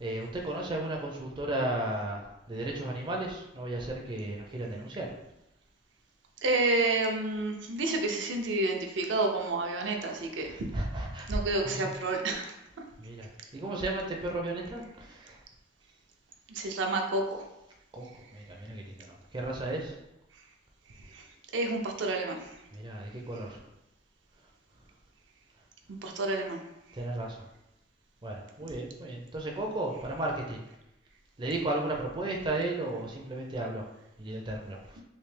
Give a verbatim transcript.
Eh, ¿usted conoce alguna consultora de derechos animales? No voy a hacer que nos quieran denunciar. Eh, dice que se siente identificado como avioneta, así que no creo que sea problema. Mira. ¿Y cómo se llama este perro avioneta? Se llama Coco. Coco, mira, mira qué lindo, ¿no? ¿Qué raza es? Es un pastor alemán. Mira, ¿de qué color? Un pastor alemán. Tienes razón. Bueno, muy bien, muy bien. Entonces, Coco, para marketing, ¿le dijo alguna propuesta a él o simplemente habló y le determinó?